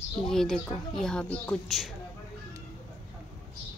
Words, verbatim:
ये देखो यहाँ भी कुछ